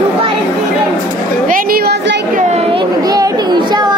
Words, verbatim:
When he was like uh, in gate, Isha